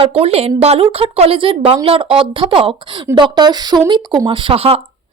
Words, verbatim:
করলেন বালুরঘাট কলেজের বাংলার অধ্যাপক ডক্টর সমিত কুমার সাহা।